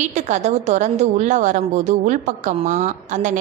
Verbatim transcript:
வீட்டு கதவு திறந்து உள்ளே வரும்போது உள்பக்கமாக அந்த